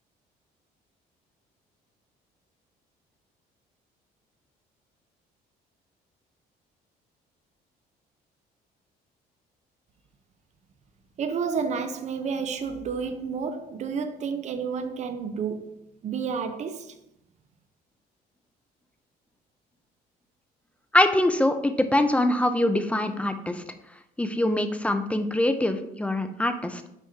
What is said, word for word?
It was a nice. Maybe I should do it more. Do you think anyone can do be artist? I think so. It depends on how you define artist. If you make something creative, you're an artist.